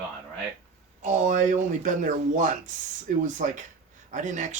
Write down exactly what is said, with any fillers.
on, right? Oh, I only been there once. It was like, I didn't actually